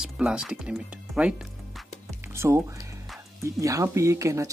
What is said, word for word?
plastic limit, right? So यहाँ पे ये कहना